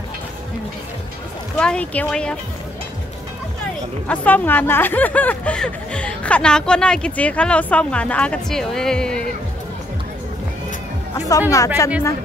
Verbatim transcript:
ตัวให้เกี่ยวไอ้อ่ะซ้อมงานนะขนาดก็น่ากิจเขาเราซ้อมงานนะอากาศเอ้ยอ่ะซ้อมงานจันนะ